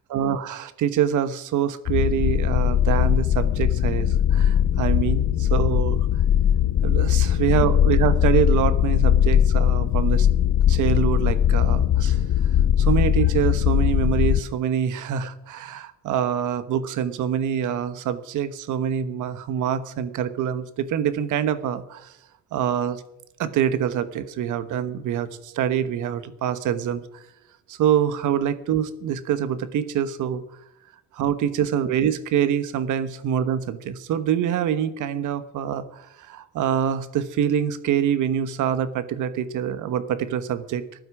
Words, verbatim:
Uh, teachers are so scary uh, than the subject size. I mean, so yes, we have we have studied a lot many subjects uh, from this childhood, like uh, so many teachers, so many memories, so many uh, books, and so many uh, subjects, so many ma- marks and curriculums, different different kind of uh, uh, uh, theoretical subjects we have done, we have studied, we have passed exams. So I would like to discuss about the teachers. So how teachers are very scary sometimes more than subjects. So do you have any kind of uh, uh, the feeling scary when you saw that particular teacher about particular subject?